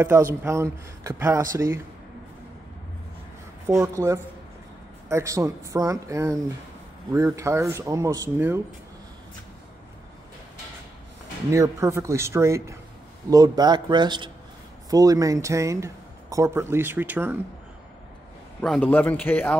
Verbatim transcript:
five thousand pound capacity forklift. Excellent front and rear tires, almost new. Near perfectly straight load backrest, fully maintained. Corporate lease return, around eleven K out.